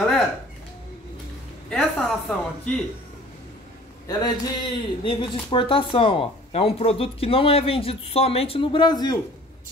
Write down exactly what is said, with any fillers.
Galera, essa ração aqui, ela é de nível de exportação, ó. É um produto que não é vendido somente no Brasil.